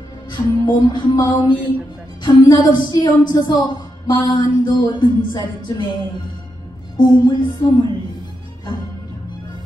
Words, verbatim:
한 몸 한 마음이 밤낮없이 엄쳐서 만도 능살이쯤에 우물소물 나옵니다.